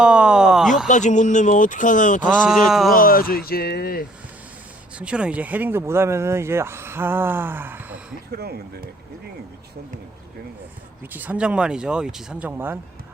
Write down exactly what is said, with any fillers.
아... 이거까지 못 넣으면 어떡하나요? 다시 아... 제자리 돌아와야죠 이제. 승철 형 이제 헤딩도 못하면은 이제 아... 아 승철 형은 근데 헤딩 위치 선정이 되는 거 같아. 위치 선정만이죠. 위치 선정만.